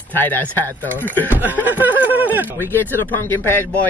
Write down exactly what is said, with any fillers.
Tight ass hat though. We get to the pumpkin patch boy.